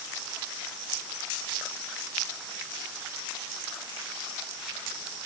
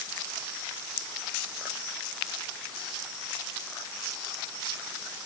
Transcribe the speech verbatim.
(no speech)